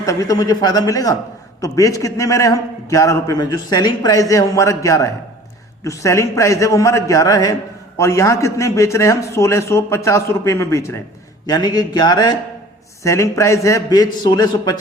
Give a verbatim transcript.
तभी तो मुझे फायदा मिलेगा। तो बेच कितने में रहे हम, ग्यारह रुपए में। जो सेलिंग प्राइस है वो हमारा ग्यारह है, जो सेलिंग प्राइस है वो हमारा ग्यारह है, और यहां कितने बेच रहे हैं हम, सोलह सौ पचास रुपए में बेच रहे हैं। यानी कि ग्यारह सेलिंग प्राइस है, बेच सोलह सौ पचास